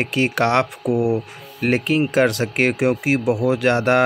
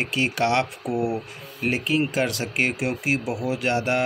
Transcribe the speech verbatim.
कि काफ को लीकिंग कर सके, क्योंकि बहुत ज़्यादा